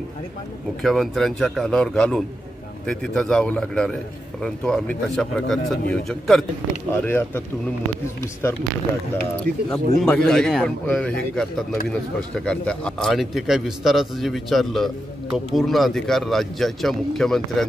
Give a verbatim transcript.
मुख्यमंत्र्यांच्या कानावर घालून ते तिथं जावं लागणार आहे, परंतु आम्ही तशा प्रकारचं नियोजन करतो. अरे आता तुम्ही मधीच विस्तार कुठं काढला, पण हे करतात नवीनच स्पष्ट करतात. आणि ते काय विस्ताराचं जे विचारलं तो पूर्ण अधिकार राज्याच्या मुख्यमंत्र्यांचा